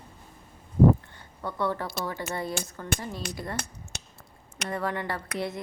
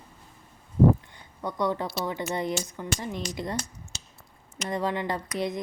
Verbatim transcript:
ఒక్కొక్కటి ఒక్కొక్కటిగా వేసుకుంటా నీట్గా అది వన్ అండ్ హాఫ్ కేజీ